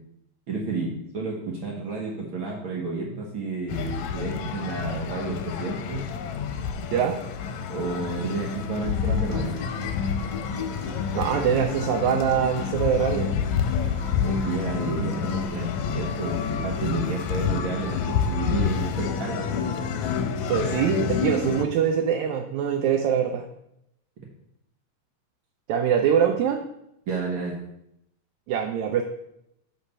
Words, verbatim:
¿Qué preferís? ¿Solo escuchar radios controladas por el gobierno así de, de en la radio del presidente? ¿Ya? ¿O tener acceso a las emisoras de radio? No, tener acceso a todas las emisoras de radio. Un día de pues sí, yo no soy mucho de ese tema, no me interesa la verdad. Ya, mira, ¿te digo la última? Ya, ya, ya. Ya, mira, pero